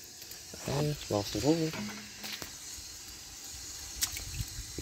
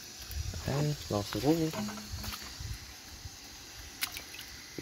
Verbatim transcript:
Allez, on se retrouve.